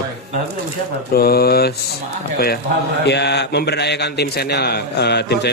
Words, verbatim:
Terus apa ya? Ya memberdayakan tim Sennya lah, uh, tim Sen